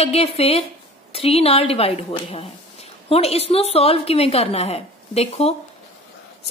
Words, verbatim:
ਅੱਗੇ ਫਿਰ थ्री नाल डिवाइड हो रहा है। हुण इसनूं सॉल्व किवें करना है, देखो